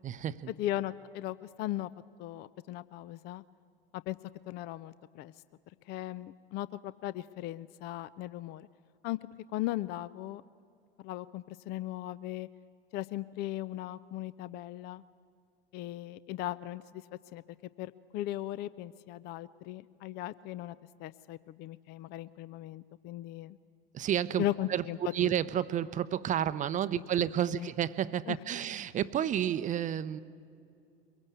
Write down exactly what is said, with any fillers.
Infatti io ho not io quest'anno ho fatto ho preso una pausa, ma penso che tornerò molto presto, perché, mhmm, noto proprio la differenza nell'umore. Anche perché quando andavo parlavo con persone nuove, c'era sempre una comunità bella, ehm, e dà veramente soddisfazione, perché per quelle ore pensi ad altri agli altri e non a te stesso, ai problemi che hai magari in quel momento. Quindi Sì, anche un quello po' per consigli un po' a pulire tutti. proprio il proprio karma, no, di quelle cose Sì, che sì, sì. e poi, ehm